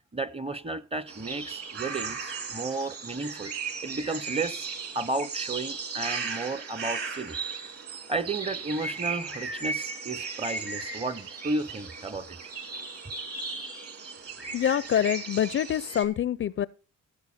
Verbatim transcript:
That emotional touch makes weddings more meaningful. It becomes less about showing and more about feeling. I think that emotional richness is priceless. What do you think about it? Yeah, correct. Budget is something people